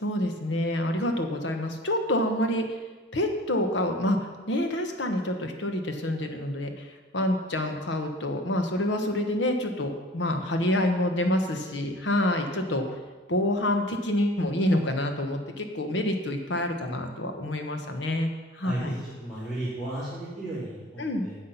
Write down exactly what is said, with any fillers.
そうですね、ありがとうございます。ちょっとあんまりペットを飼う、まあ、ね、確かにちょっと一人で住んでるので、ワンちゃん飼うと、まあ、それはそれでね、ちょっと、まあ、張り合いも出ますし、はい、ちょっと防犯的にもいいのかなと思って、結構メリットいっぱいあるかなとは思いましたね。はい。はい、ちょっと、まあ、よりこう安心できるように思うん。って